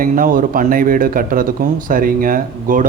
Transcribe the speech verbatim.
ஒரு பண்ணை வீடு கட்டுறதுக்கும் சரிங்க, கோடவுன்